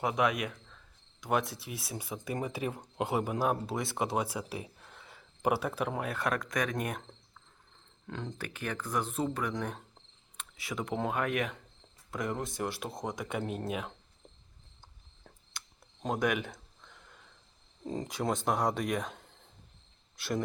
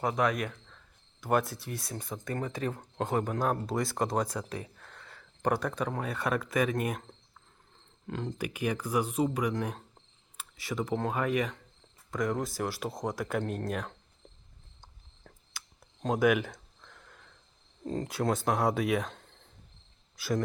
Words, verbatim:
складає двадцять вісім сантиметрів, глибина близько двадцять. Протектор має характерні такі як зазубрини, що допомагає при русі виштовхувати каміння. Модель чимось нагадує